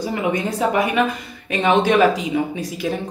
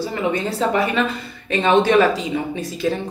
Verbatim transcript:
Me lo vi en esta página en audio latino, ni siquiera en